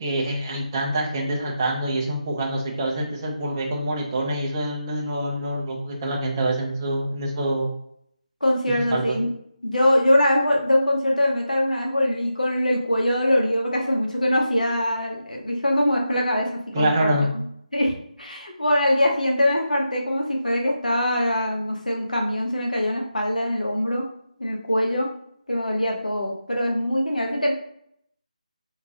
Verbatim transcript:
que hay tanta gente saltando y eso empujándose que a veces te se vuelve con moretones y eso no, no, no, no, que está la gente a veces en, su, en, eso, en esos Concierto, saltos. sí. Yo, yo una vez vol- de un concierto de metal, una vez volví con el cuello dolorido porque hace mucho que no hacía, eh, dije como es con la cabeza, así como que Claro, no. Sí. Bueno, al día siguiente me desperté como si fuera que estaba, no sé, un camión se me cayó en la espalda, en el hombro, en el cuello, que me dolía todo. Pero es muy genial. Si te